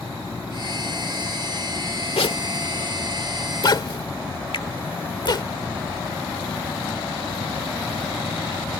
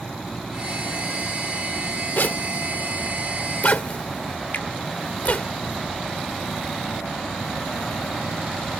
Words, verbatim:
(no speech)